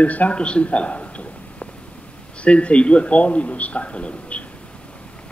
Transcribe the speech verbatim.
pensato senza l'altro. Senza i due poli non scappa la luce.